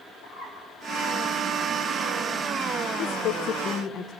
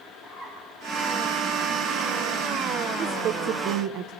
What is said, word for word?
This fits it in at